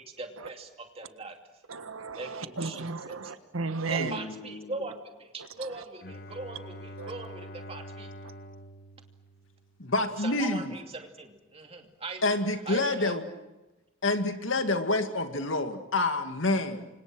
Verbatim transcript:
It's the best of the land. Thank you, Jesus. The part B. Go on with me. Go on with me. Go on with me. Go on with the part B. But live mm-hmm. and declare the and declare the words of the Lord. Amen.